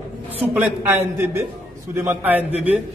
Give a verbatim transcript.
Souplette A N T B, sous demande A N T B.